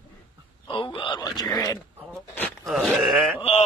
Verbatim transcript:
Oh God, watch your head. Oh.